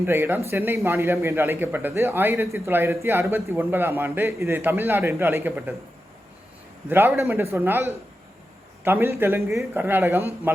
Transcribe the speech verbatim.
என்ற இடம் சென்னை மாநிலம் என்று அழைக்கப்பட்டது. ஆயிரத்தி தொள்ளாயிரத்தி அறுபத்தி ஒன்பதாம் ஆண்டு இது தமிழ்நாடு என்று அழைக்கப்பட்டது. திராவிடம் என்று சொன்னால் தமிழ், தெலுங்கு, கர்நாடகம்,